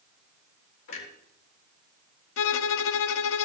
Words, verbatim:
(no speech)